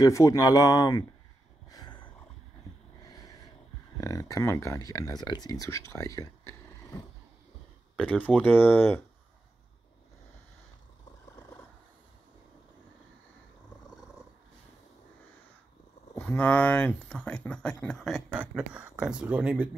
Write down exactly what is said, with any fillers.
Pfotenalarm! Ja, kann man gar nicht anders, als ihn zu streicheln. Bettelpfote! Oh nein, nein, nein, nein, nein, kannst du doch nicht mit